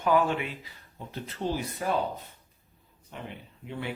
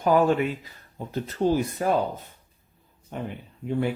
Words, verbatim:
quality of the tool itself. I mean, you make